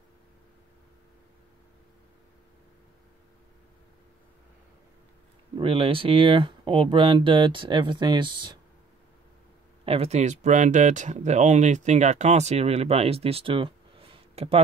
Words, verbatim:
Relays here, all branded. Everything is everything is branded. The only thing I can't see really brand is these two capacitors.